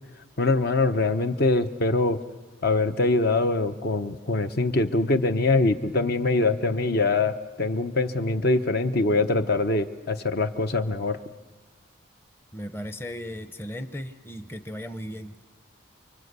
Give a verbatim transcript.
Bueno, hermano, realmente espero haberte ayudado con, con esa inquietud que tenías y tú también me ayudaste a mí. Ya tengo un pensamiento diferente y voy a tratar de hacer las cosas mejor. Me parece excelente y que te vaya muy bien.